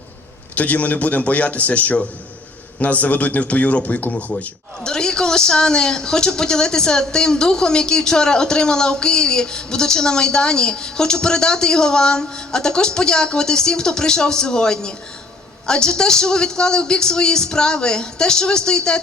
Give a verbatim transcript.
І тоді ми не будемо боятися, що нас заведуть не в ту Європу, яку ми хочемо. Дорогі колишани, хочу поділитися тим духом, який вчора отримала у Києві, будучи на Майдані. Хочу передати його вам, а також подякувати всім, хто прийшов сьогодні. Адже те, що ви відклали в бік свої справи, те, що ви стоїте